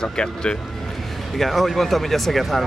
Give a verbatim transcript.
A kettő. Igen, ahogy mondtam, ugye Szeged három